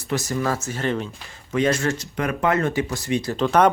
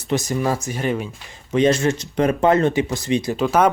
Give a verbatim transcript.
сто сімнадцять гривень. Бо я ж вже перепальнутий по світлі. То та